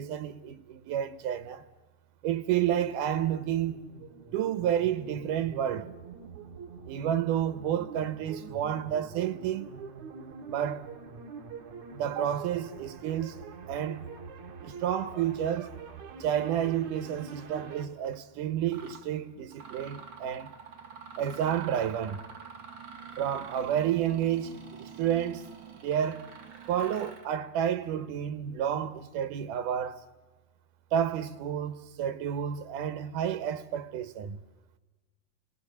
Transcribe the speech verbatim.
in India and China, it feel like I am looking two very different world. Even though both countries want the same thing, but the process, skills, and strong futures. China education system is extremely strict, disciplined, and exam driven. From a very young age, students there follow a tight routine, long study hours, tough schools, schedules, and high expectation.